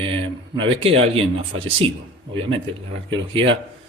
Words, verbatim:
eh, una vez que alguien ha fallecido. Obviamente, la arqueología